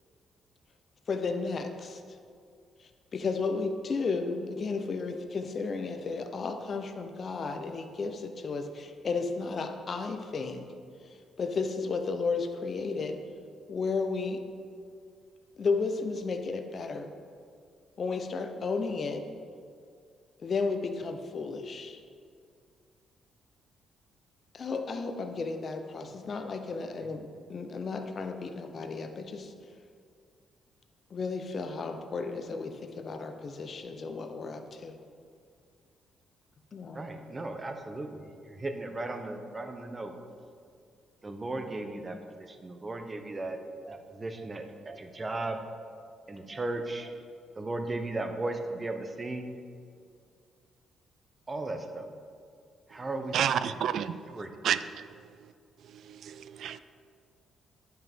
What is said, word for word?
for the next. Because what we do, again, if we were considering it, that it all comes from God and he gives it to us, and it's not an I thing, but this is what the Lord has created, where we, the wisdom is making it better. When we start owning it, then we become foolish. I hope, I hope I'm getting that across. It's not like, in a, in a, I'm not trying to beat nobody up. I just really feel how important it is that we think about our positions and what we're up to. Yeah. Right. No, absolutely. You're hitting it right on the right on the note. The Lord gave you that position. The Lord gave you that, that position at, at your job, in the church. The Lord gave you that voice to be able to sing. All that stuff. How are we supposed to steward it?